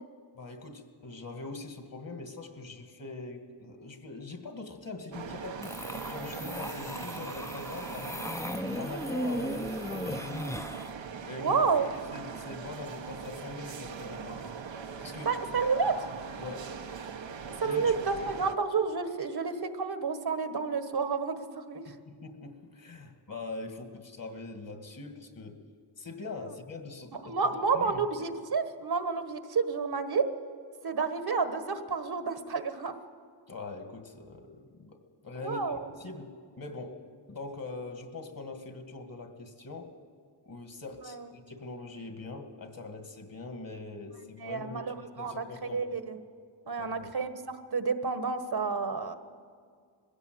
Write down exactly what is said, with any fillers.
Bah écoute, j'avais aussi ce problème et sache que je fais, je fais, j'ai pas d'autre terme, c'est une thérapie. Genre, je fais passer plusieurs fois par exemple à, à ma thérapie personnelle. Et voilà, c'est, Wow! c'est, c'est- voilà, je passe à cinq minutes cette thérapie. Parce que, cinq minutes? ouais, cinq et tu, minutes d'Instagram par jour, je, le fais- je les fais quand même brossant les dents le soir avant de dormir. bah il faut que tu travailles là-dessus parce que c'est bien, c'est bien de se, de Moi, moi, mon s'entraîner. objectif, moi, mon objectif journalier, c'est d'arriver à deux heures par jour d'Instagram. Ouais, écoute, euh, bah, rien n'est Waouh! impossible, mais bon. Donc, euh, je pense qu'on a fait le tour de la question. Où certes, la Ouais. technologie est bien, Internet c'est bien, mais c'est Et vraiment euh, malheureusement, on l'utilisation a qu'on en fait. créé, ouais, on a Voilà. créé une sorte de dépendance à,